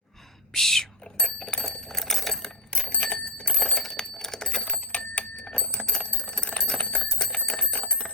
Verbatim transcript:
Psh.